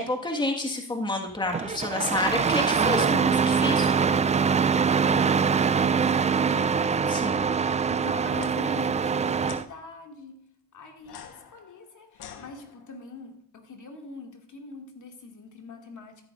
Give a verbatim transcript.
pouca gente se formando para professor dessa área, porque é difícil, é difícil. Aí escolhi ser, mas tipo, também eu queria muito, eu fiquei muito indecisa entre matemática